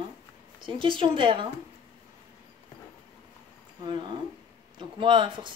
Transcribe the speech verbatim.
C'est une question d'air. Hein. Voilà. Donc moi, forcément.